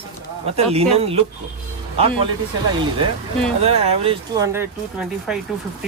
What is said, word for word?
ಮತ್ತೆ linen look ಆ qualities ಎಲ್ಲ ಇಲ್ಲಿದೆ. ಅದರ average two hundred two twenty five two fifty